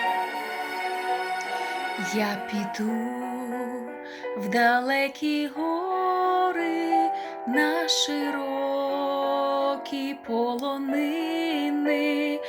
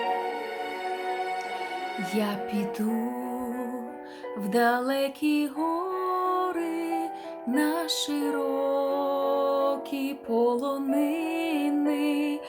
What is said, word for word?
Я піду в далекі гори, на широкі полонини,